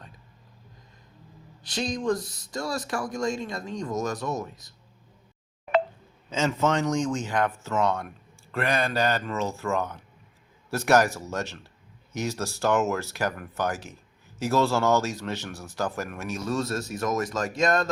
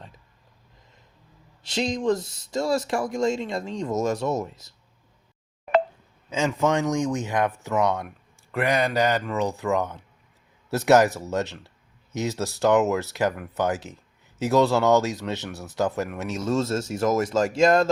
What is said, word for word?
She was still as calculating and evil as always. And finally we have Thrawn, Grand Admiral Thrawn. This guy's a legend. He's the Star Wars Kevin Feige. He goes on all these missions and stuff, and when he loses, he's always like, yeah,